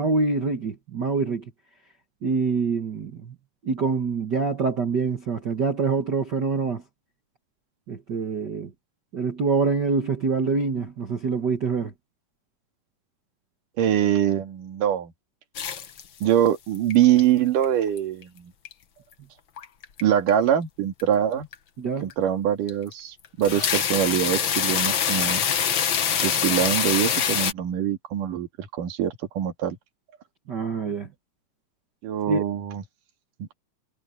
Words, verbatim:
Mau y Ricky, Mau y Ricky. Y, y con Yatra también, Sebastián Yatra es otro fenómeno más. Este, él estuvo ahora en el Festival de Viña, no sé si lo pudiste ver. Eh, no, yo vi lo de la gala de entrada, que ¿Ya? entraron varias, varias personalidades chilenas como desfilando y eso, pero no me vi como lo, el concierto como tal. Ah, ya. Sí, Yo